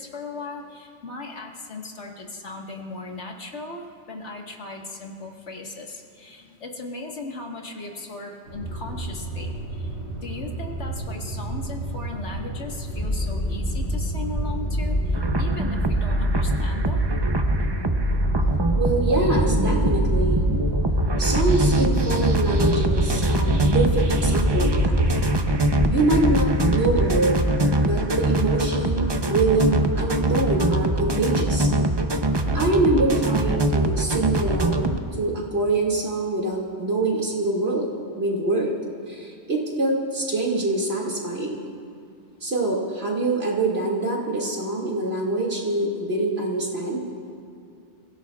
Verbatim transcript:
For a while, my accent started sounding more natural when I tried simple phrases. It's amazing how much we absorb unconsciously. Do you think that's why songs in foreign languages feel so easy to sing along to, even if we don't understand them? Well, yes, definitely. Songs in foreign languages are perfect example of that. You might not know it, but the emotion, rhythm, and tone are contagious. I remember trying to sing along to a Korean song without knowing a single word. I mean, word. It felt strangely satisfying. So, have you ever done that with a song in a language you didn't understand?